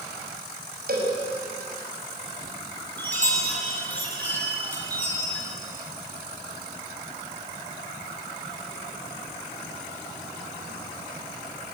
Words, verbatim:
(no speech)